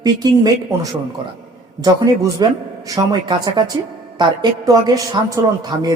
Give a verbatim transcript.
Peking মেট অনুসরণ করা। যখনই বুঝবেন সময় কাছাকাছি, তার একটু আগে সঞ্চালন থামিয়ে